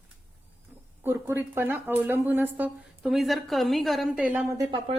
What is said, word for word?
कुरकुरीतपणा अवलंबून असतो. तुम्ही जर कमी गरम तेलामध्ये पापड